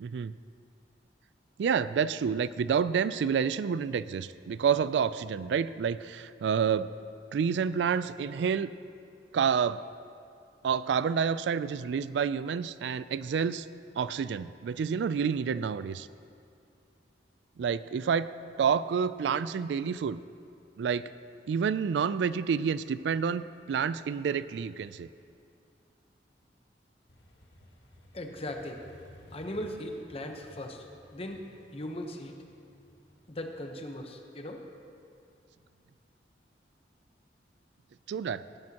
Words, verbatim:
Mhm. Yeah, that's true. Like without them, civilization wouldn't exist because of the oxygen, right? Like uh, trees and plants inhale ca- uh, carbon dioxide, which is released by humans, and exhales oxygen, which is you know really needed nowadays. Like if I talk uh, plants in daily food, like even non-vegetarians depend on plants indirectly, you can say. Exactly. Animals eat plants first, then humans eat that consumers, you know? True that.